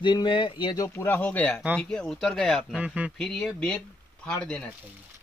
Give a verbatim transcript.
दिन में ये जो पूरा हो गया, ठीक है, उतर गया अपना, फिर ये बैग फाड़ देना चाहिए।